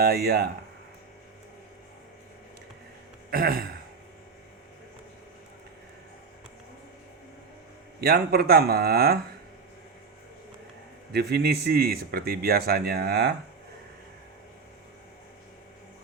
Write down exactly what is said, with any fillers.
Ya. Yang pertama, definisi seperti biasanya.